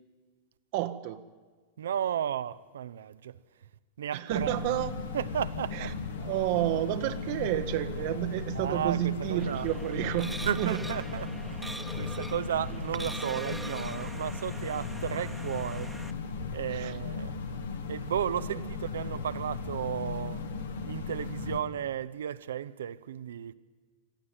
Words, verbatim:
otto. No, mannaggia. Ne ha tre. Oh, ma perché? Cioè, è, è stato Ah, così questa cosa. tirchio Rico. Questa cosa non la so, la ignoro, ma so che ha tre cuori. E, e boh, l'ho sentito, ne hanno parlato in televisione di recente, quindi